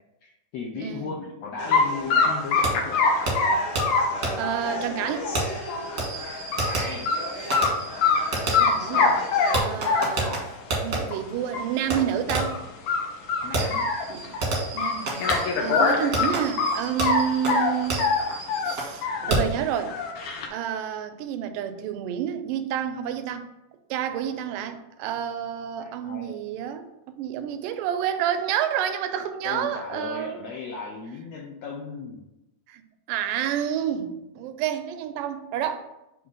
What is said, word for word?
Thì vị Ừm. vua họ đã lên ngôi vua mới. Ờ, Trần Cảnh. Ờ, vị vua nam hay nữ ta? Cái này chưa được có. Um, rồi nhớ rồi. Ờ, cái gì mà trời Thiều Nguyễn á, Duy Tăng, không phải Duy Tăng, cha của Duy Tăng lại. Ờ, ông gì á, ông gì ông gì chết rồi quên rồi, nhớ rồi nhưng mà tao không nhớ. Câu trả Ờ, lời ở đây là Lý Nhân Tông. À, ok, Lý Nhân Tông rồi đó.